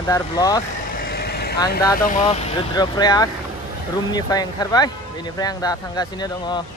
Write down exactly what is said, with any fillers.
Dar vlog ang da dong Rudraprayag room निफ्राय ओंखारबाय बेनिफ्राय आं दा थांगासिनो दङ